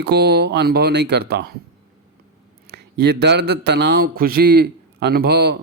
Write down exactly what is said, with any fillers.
को अनुभव नहीं करता। ये दर्द, तनाव, खुशी अनुभव